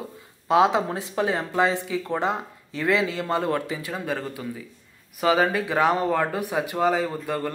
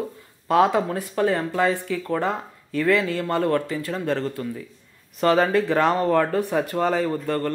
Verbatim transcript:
పాత మున్సిపల్ ఎంప్లాయీస్కి కూడా ఇవే నియమాలు వర్తించడం జరుగుతుంది. సో అదండి గ్రామ వార్డు సచివాలయ ఉద్యోగుల